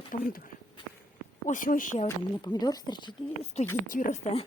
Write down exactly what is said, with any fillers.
помідор. Ось ось ще один мене помідор стоїть і росте.